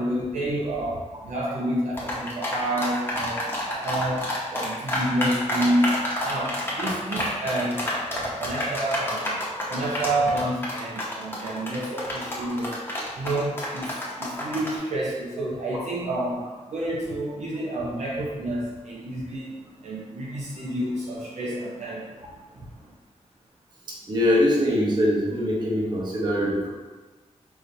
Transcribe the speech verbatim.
would think uh, you have to wait like twenty-four hours and have um, two business days. Now, if, if um, financial um, financial bonds and um, um, network issue, you know, it's, it's really stressful. So I think um, going to using um, microfinance can easily and really save you some stress and time. Yeah, this thing you said is even making me consider it.